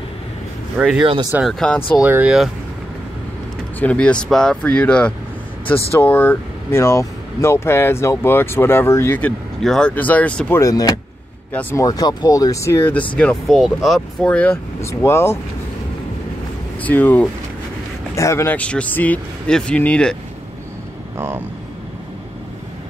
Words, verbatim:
Right here on the center console area, it's going to be a spot for you to to store, you know, notepads, notebooks, whatever you could your heart desires to put in there. Got some more cup holders here. This is going to fold up for you as well to have an extra seat if you need it. Um,